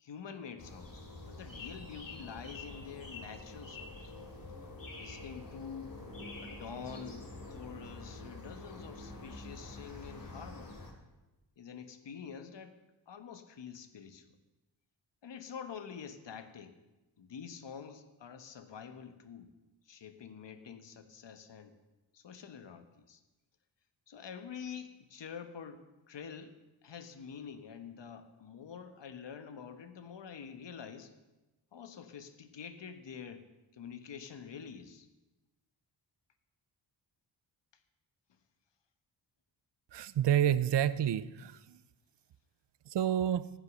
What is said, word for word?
human made sounds, but the real beauty lies in their natural source. Listening to a dawn chorus, dozens of species sing in harmony, is an experience that almost feels spiritual. And it's not only aesthetic, these songs are a survival tool, shaping mating, success, and social hierarchies. So every chirp or trill has meaning, and the more I learn about it, the more I realize how sophisticated their communication really is. That exactly. So